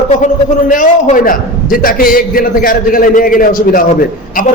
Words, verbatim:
কখনো কখনো নেওয়া হয় না যে তাকে এক জেলা থেকে আরেক জায়গায় নিয়ে গেলে অসুবিধা হবে। আবার